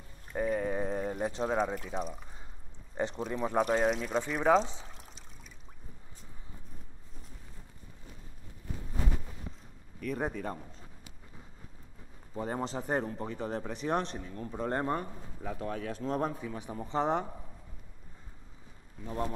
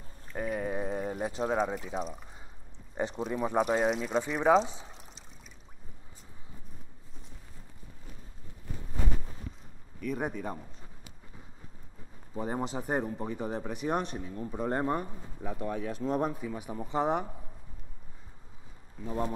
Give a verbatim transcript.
eh, el hecho de la retirada. Escurrimos la toalla de microfibras. Y retiramos. Podemos hacer un poquito de presión sin ningún problema. La toalla es nueva, encima está mojada. No vamos